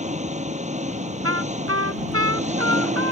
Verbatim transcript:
(no speech)